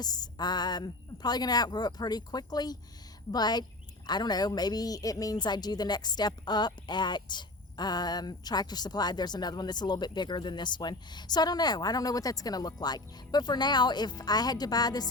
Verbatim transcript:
Um, I'm probably going to outgrow it pretty quickly, but I don't know, maybe it means I do the next step up at um, Tractor Supply. There's another one that's a little bit bigger than this one. So I don't know. I don't know what that's going to look like. But for now, if I had to buy this